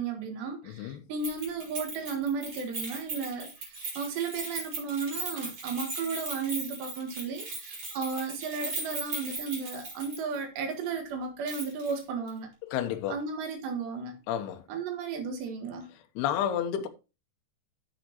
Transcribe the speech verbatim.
அப்படின்னா நீங்கள் வந்து ஹோட்டல் அந்த மாதிரி தேடுவீங்களா? இல்லை சில பேர்லாம் என்ன பண்ணுவாங்கன்னா மக்களோட வாழ்ந்துட்டு பார்க்கணும்னு சொல்லி சில இடத்துலலாம் வந்துட்டு அந்த அந்த இடத்துல இருக்கிற மக்களே வந்துட்டு ஹோஸ்ட் பண்ணுவாங்க. கண்டிப்பா. அந்த மாதிரி தங்குவாங்க. ஆமா. அந்த மாதிரி எதுவும் செய்வீங்களா? நான் வந்து